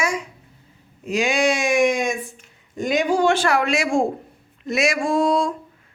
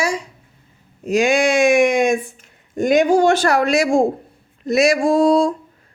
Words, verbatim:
yes লেবু বসাও লেবু লেবু